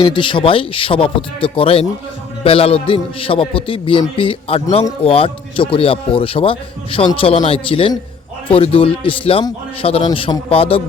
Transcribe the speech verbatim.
প্রতিনিধি সভায় সভাপতিত্ব করেন বেলাল উদ্দিন সভাপতি বিএনপি আট নং ওয়ার্ড চকরিয়া পৌরসভা। সঞ্চালনায় ছিলেন ফরিদুল ইসলাম সাধারণ সম্পাদক।